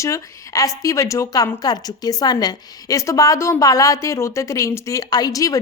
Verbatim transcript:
ਚ S P ਵਜੋਂ ਕੰਮ ਕਰ ਚੁੱਕੇ ਸਨ। ਇਸ ਤੋਂ ਬਾਅਦ ਉਹ ਅੰਬਾਲਾ ਅਤੇ ਰੋਹਤਕ ਰੇਂਜ ਦੇ ਆਈ ਜੀ